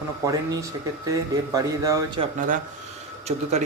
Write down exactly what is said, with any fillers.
এখনো করেননি সেক্ষেত্রে ডেট বাড়িয়ে দেওয়া হয়েছে। আপনারা চোদ্দো তারিখ